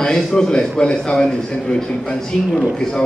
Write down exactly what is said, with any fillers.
Maestros, la escuela estaba en el centro de Chilpancingo, lo que es ahora